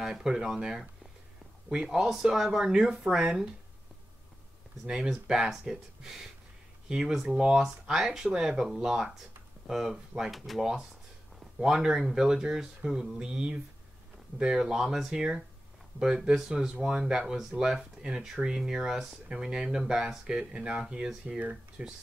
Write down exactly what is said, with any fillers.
I put it on there. We also have our new friend. His name is Basket. He was lost. I actually have a lot of like lost wandering villagers who leave their llamas here. But this was one that was left in a tree near us, and we named him Basket, and now he is here to